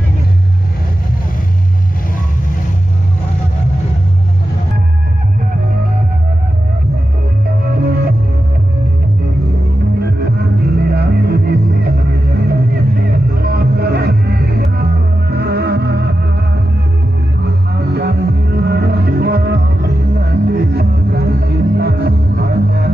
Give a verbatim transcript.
(no speech)